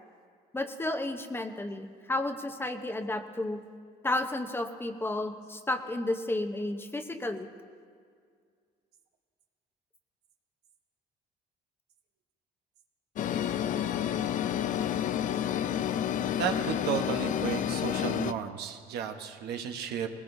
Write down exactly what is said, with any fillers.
but still age mentally. How would society adapt to thousands of people stuck in the same age physically? That would totally break social norms, jobs, relationship,